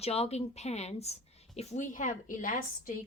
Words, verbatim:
jogging pants, if we have elastic